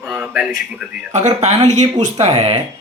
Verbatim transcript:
Balance sheet में कर दी जाए। अगर पैनल ये पूछता है